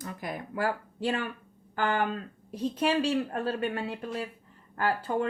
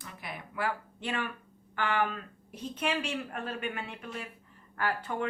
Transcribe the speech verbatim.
Okay, well, you know, um, he can be a little bit manipulative uh, towards